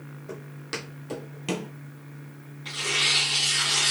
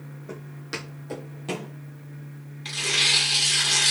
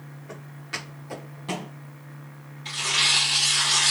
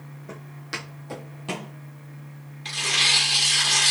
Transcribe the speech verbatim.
(no speech)